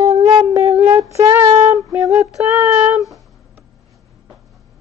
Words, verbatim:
Miller, Miller time, Miller time.